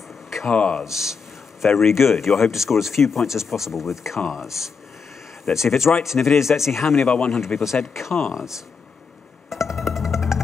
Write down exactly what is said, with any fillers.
Cars. Very good. You're hoping to score as few points as possible with cars. Let's see if it's right, and if it is, let's see how many of our one hundred people said cars.